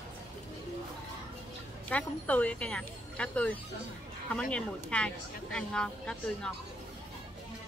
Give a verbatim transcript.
Cá cũng tươi cả nhà, cá tươi, không có nghe mùi khai, ăn ngon, cá tươi ngon.